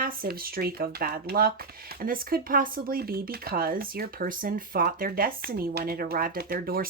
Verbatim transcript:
massive streak of bad luck, and this could possibly be because your person fought their destiny when it arrived at their doorstep.